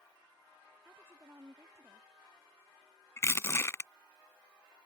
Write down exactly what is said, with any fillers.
How did you get on in Greek today?